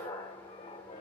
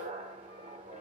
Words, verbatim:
(no speech)